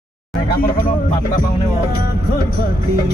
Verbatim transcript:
কাপড় পাতলা পাওনে